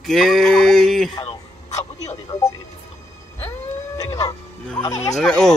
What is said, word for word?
Okay. Ano, kabutihan din ang service. Dahil ito,